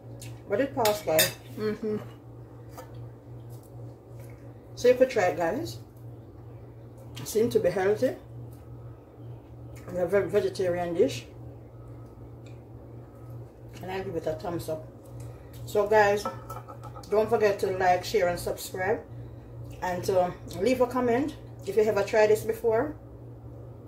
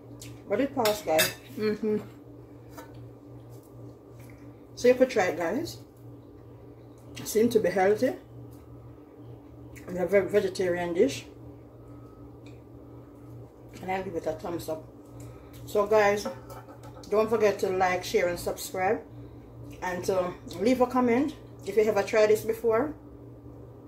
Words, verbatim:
But it passed, guys. Mm-hmm. So you could try it, guys. It seems to be healthy. It's a very vegetarian dish. And I'll give it a thumbs up. So guys, don't forget to like, share, and subscribe. And to leave a comment if you ever tried this before.